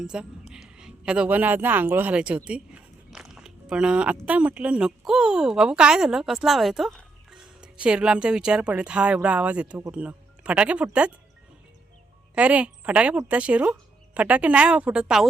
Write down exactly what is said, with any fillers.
ह्या दोघांना आज ना आंघोळ घालायची होती, पण आत्ता म्हटलं नको. बाबू काय झालं, कसला आवाज येतो? शेरूला आमच्या विचार पडलेत, हा एवढा आवाज येतो कुठनं? फटाके फुटतात काय रे? फटाके फुटतात शेरू? फटाके नाही फुटत, पाऊस